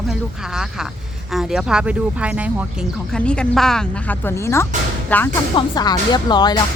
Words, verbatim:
ให้ลูกค้าค่ะอ่าเดี๋ยวพาไปดูภายในหัวเก๋งของคันนี้กันบ้างนะคะตัวนี้เนาะล้างทำความสะอาดเรียบร้อยแล้ว